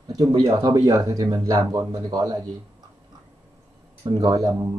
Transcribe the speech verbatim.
Nói chung bây giờ thôi, bây giờ thì, thì mình làm còn mình gọi là gì, mình gọi là